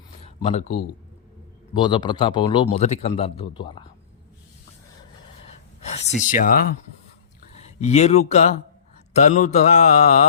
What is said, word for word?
మనకు బోధ ప్రతాపంలో మొదటి కందార్థం ద్వారా. శిష్య ఎరుక తను తా